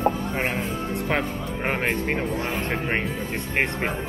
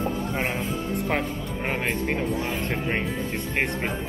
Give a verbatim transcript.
Um, it's quite, I don't know, it's been a while to drink, but it's tastes good.